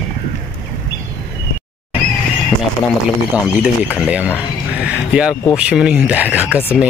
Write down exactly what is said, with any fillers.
मैं अपना मतलब कि काम भी तो वेखन दिया वा यार, कुछ भी नहीं होंदा हैगा कसमें